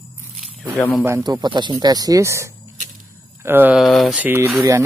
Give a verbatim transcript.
juga membantu fotosintesis uh, si duriannya.